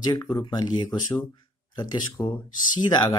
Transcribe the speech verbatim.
सब्जेक्टको रूपमा लिएको छु र त्यसको सिधा अगाडि